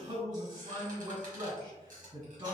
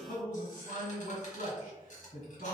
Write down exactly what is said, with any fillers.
puddles of slime and wet flesh. The